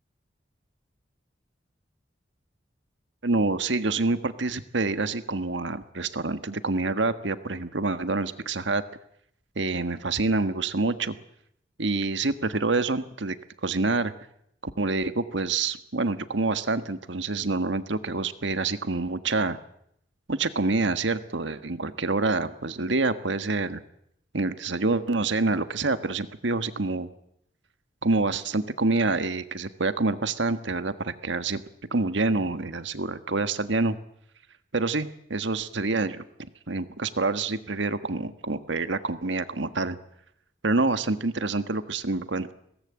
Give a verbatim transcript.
Bueno, sí, yo soy muy partícipe de ir así como a restaurantes de comida rápida, por ejemplo, McDonald's, Pizza Hut, eh, me fascinan, me gusta mucho. Y sí, prefiero eso antes de cocinar. Como le digo, pues bueno, yo como bastante, entonces normalmente lo que hago es pedir así como mucha, mucha comida, ¿cierto? De- En cualquier hora pues del día, puede ser en el desayuno, cena, lo que sea, pero siempre pido así como como bastante comida eh, que se pueda comer bastante, ¿verdad? Para quedar siempre como lleno, eh, asegurar que voy a estar lleno. Pero sí, eso sería yo. En pocas palabras, sí prefiero como, como pedir la comida como tal. Pero no, bastante interesante lo que usted me cuenta.